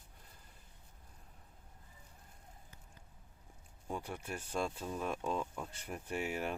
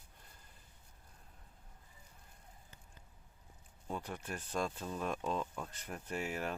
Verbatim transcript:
motor tesisatında o akşifeteye giren